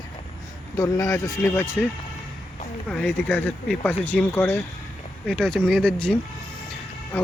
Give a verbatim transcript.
দোলনা আছে, স্লিপ আছে। আর এইদিকে আছে, এই পাশে জিম করে, এটা হচ্ছে মেয়েদের জিম।